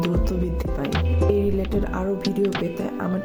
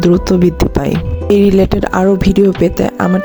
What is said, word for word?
দ্রুত বৃদ্ধি পায়। এই রিলেটেড আরও ভিডিও পেতে আমার